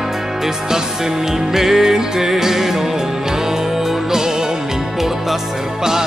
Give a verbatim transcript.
Estás en mi mente, no, no, no me importa ser parte.